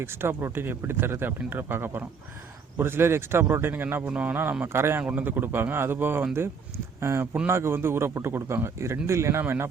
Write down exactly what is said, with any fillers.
Extra protein எப்படி தருது அப்படின்ற பார்க்க போகிறோம். ஒரு சிலர் எக்ஸ்ட்ரா ப்ரோட்டீனுக்கு என்ன பண்ணுவாங்கன்னா நம்ம கரையான் கொண்டு வந்து கொடுப்பாங்க. அதுபோக வந்து புண்ணாக்கு வந்து ஊற போட்டு கொடுப்பாங்க. இது ரெண்டு இல்லைன்னா நம்ம என்ன